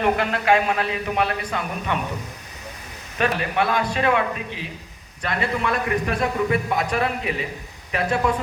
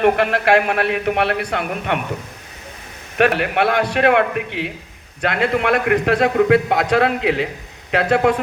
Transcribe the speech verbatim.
लोकांना काय म्हणाले हे तुम्हाला मी सांगून थांबतो. तर मला आश्चर्य वाटते की ज्याने तुम्हाला ख्रिस्ताच्या कृपेत पाचारण केले त्याच्यापासून